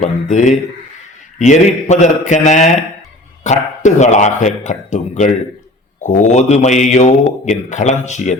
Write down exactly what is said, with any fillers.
வந்து எரிப்பதற்கென கட்டுகளாக கட்டுங்கள். கோதுமையோ என் களஞ்சியத்தில்